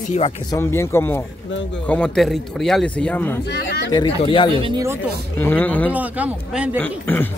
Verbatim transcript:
Que son bien como, como territoriales se llaman, sí, territoriales. Venir otro, porque uh -huh. nosotros los sacamos, ven de aquí.